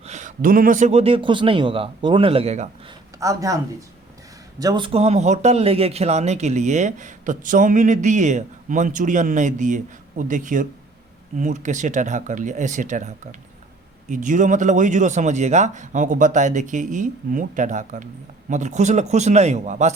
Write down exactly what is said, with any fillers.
दोनों में से कोई देखिए खुश नहीं होगा, वो रोने लगेगा। तो आप ध्यान दीजिए, जब उसको हम होटल ले गए खिलाने के लिए तो चाउमीन दिए, मंचूरियन नहीं दिए, वो देखिए मुँह कैसे टेढ़ा कर लिया, ऐसे टेढ़ा कर लिया। ये जीरो मतलब वही जीरो समझिएगा, हमको बताए देखिए ये मुँह टेढ़ा कर लिया, मतलब खुश खुश नहीं हुआ। बात